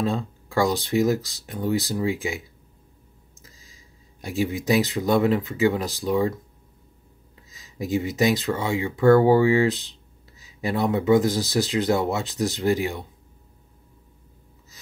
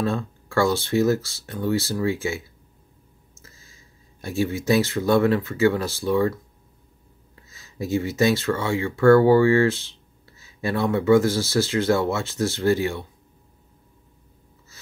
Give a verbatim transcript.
Carlos Felix, and Luis Enrique. I give you thanks for loving and forgiving us, Lord. I give you thanks for all your prayer warriors and all my brothers and sisters that will watch this video.